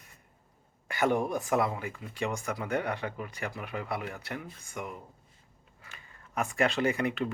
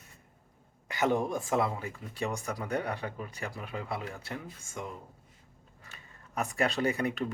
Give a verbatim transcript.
Hello, আসসালামু আলাইকুম। কি অবস্থা আপনাদের? আশা করছি আপনারা সবাই ভালোই আছেন। সো আজকে আসলে এখানে একটু